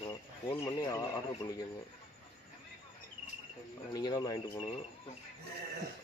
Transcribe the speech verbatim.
Phone பண்ணி order பண்ணிக்கோங்க. நீங்கள் தான் வாங்கிட்டு போகணும்.